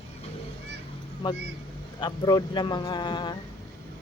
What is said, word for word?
mag-abroad na mga